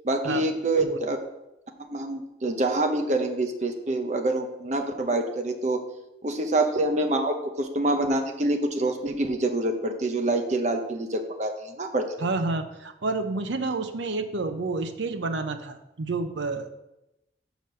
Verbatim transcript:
बाकी हाँ एक अ, हम हम जहाँ भी करेंगे स्पेस पे, अगर वो ना प्रोवाइड करे तो उस हिसाब से हमें माहौल को खुशनुमा बनाने के लिए कुछ रोशनी की भी जरूरत पड़ती है, जो लाइटें लाल पीली जगमगाती है ना बर्थडे हाँ, पे। हाँ। और मुझे ना उसमें एक वो स्टेज बनाना था, जो ब